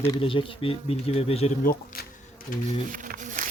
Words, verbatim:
edebilecek bir bilgi ve becerim yok. Ee,